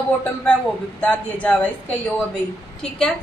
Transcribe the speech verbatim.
Bottom पे वो भी बता दिया जावा इसका यो है भाई, ठीक है।